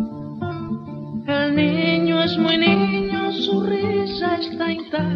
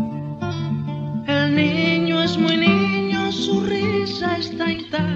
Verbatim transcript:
El niño es muy niño, su risa está intacta.